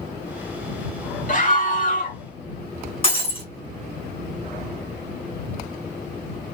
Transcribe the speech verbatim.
(no speech)